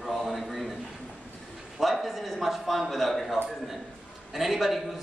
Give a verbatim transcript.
We're all in agreement. Life isn't as much fun without your help, isn't it? And anybody who's